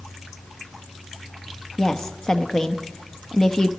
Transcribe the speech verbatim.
Yes, said McLean, and if you